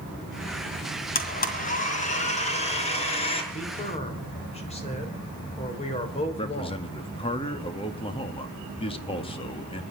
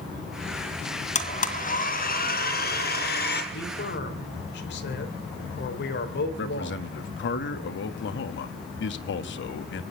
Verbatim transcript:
She said, or we are both Representative wrong. Carter of Oklahoma is also in